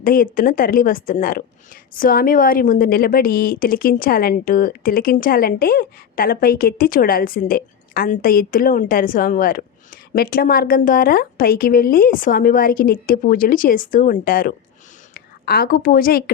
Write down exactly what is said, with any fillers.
పెద్ద ఎత్తున తరలి వస్తున్నారు. స్వామివారి ముందు నిలబడి తిలకించాలంటూ తిలకించాలంటే తలపైకెత్తి చూడాల్సిందే, అంత ఎత్తులో ఉంటారు స్వామివారు. మెట్ల మార్గం ద్వారా పైకి వెళ్ళి స్వామివారికి నిత్య పూజలు చేస్తూ ఉంటారు. ఆకు పూజ ఇక్కడ